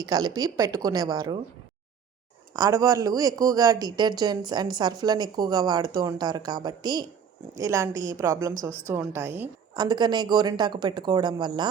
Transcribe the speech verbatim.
కలిపి పెట్టుకునేవారు. ఆడవాళ్ళు ఎక్కువగా డిటర్జెంట్స్ అండ్ సర్ఫ్లను ఎక్కువగా వాడుతూ ఉంటారు కాబట్టి ఇలాంటి ప్రాబ్లమ్స్ వస్తూ ఉంటాయి. అందుకనే గోరింటాకు పెట్టుకోవడం వల్ల